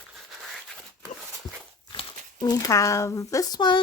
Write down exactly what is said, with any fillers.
We have this one.